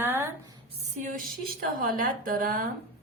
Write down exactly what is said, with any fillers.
من سی و شش تا حالت دارم.